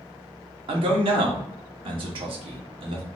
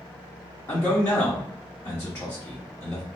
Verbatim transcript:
I'm going now, answered Trotsky, and left